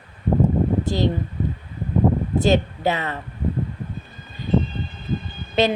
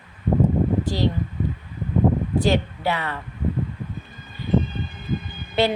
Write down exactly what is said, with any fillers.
จริงเจ็ดดาบเป็น